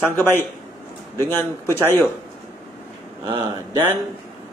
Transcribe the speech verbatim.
sangka baik, dengan percaya. Ha, dan